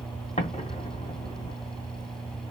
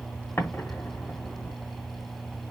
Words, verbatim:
(no speech)